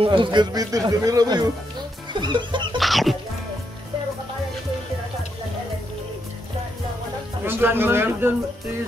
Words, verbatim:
Bukos gas bitter, kanira mo yun. Ang plan mo doon.